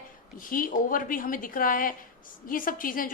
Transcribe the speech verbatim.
ही over भी हमें दिख रहा है। ये सब चीजें